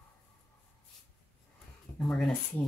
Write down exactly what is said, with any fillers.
And we're going to see